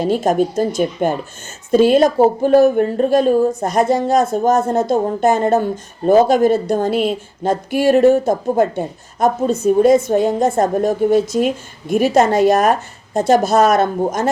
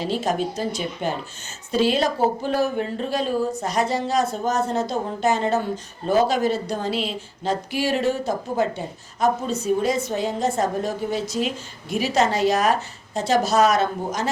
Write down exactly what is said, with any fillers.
అని కవిత్వం చెప్పాడు. స్త్రీల కొప్పులో వెండ్రుగలు సహజంగా సువాసనతో ఉంటాయనడం లోక విరుద్ధమని నత్కీరుడు తప్పుపట్టాడు. అప్పుడు శివుడే స్వయంగా సభలోకి వచ్చి గిరితనయ కచభారంబు అన